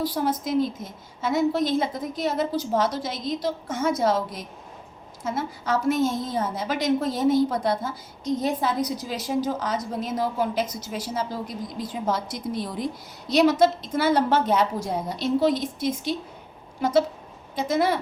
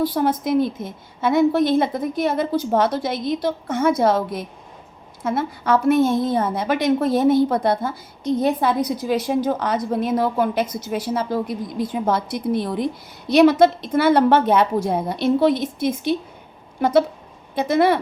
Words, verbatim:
कुछ समझते नहीं थे, है ना। इनको यही लगता था कि अगर कुछ बात हो जाएगी तो कहाँ जाओगे, है ना, आपने यही आना है। बट इनको ये नहीं पता था कि ये सारी सिचुएशन जो आज बनी है, नो कॉन्टैक्ट सिचुएशन, आप लोगों के बीच में बातचीत नहीं हो रही, ये मतलब इतना लंबा गैप हो जाएगा। इनको इस चीज़ की मतलब कहते हैं ना